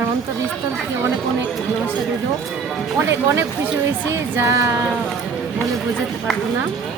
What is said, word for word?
অন্তরস্থল থেকে অনেক অনেক ভালোবাসা দিল, অনেক অনেক খুশি হয়েছি, যা বলে বোঝাতে পারবো না।